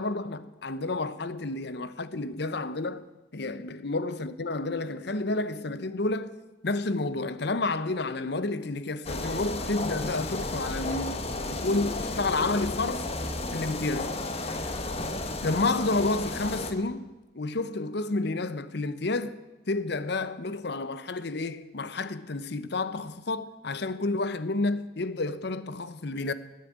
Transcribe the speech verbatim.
برضه احنا عندنا مرحله اللي يعني مرحله الامتياز عندنا هي بتمر سنتين عندنا، لكن خلي بالك السنتين دول نفس الموضوع. انت لما عدينا على المواد الاكلينيكيه في سنتين ونص تبدا بقى تدخل على تكون تشتغل عملي صرف في الامتياز. جمعت درجات في الخمس سنين وشفت القسم اللي يناسبك في الامتياز، تبدا بقى ندخل على مرحله الايه؟ مرحله التنسيق بتاع التخصصات، عشان كل واحد منا يبدا يختار التخصص اللي بيناسبه.